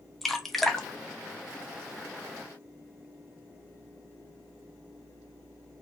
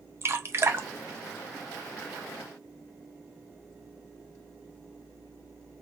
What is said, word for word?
(no speech)